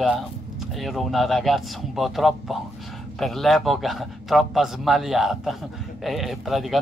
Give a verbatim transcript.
Ero una ragazza un po' troppo, per l'epoca, troppo smaliata e, e praticamente